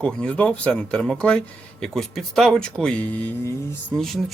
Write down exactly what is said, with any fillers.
гніздо, все на термоклей, якусь підставочку і нічого